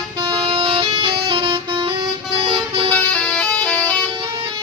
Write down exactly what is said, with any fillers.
(no speech)